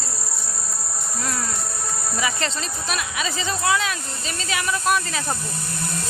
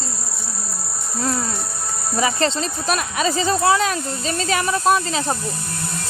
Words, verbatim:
ରାକ୍ଷସୁଣୀ ପୂତନା ଆରେ ସେ ସବୁ କ'ଣ ଜାଣିଛୁ ଯେମିତି ଆମର କହନ୍ତି ନା ସବୁ